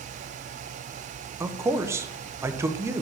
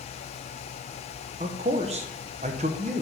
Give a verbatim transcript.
Of course, I took you.